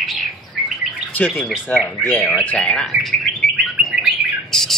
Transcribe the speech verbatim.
Chưa tìm được sở kia ở trẻ lại.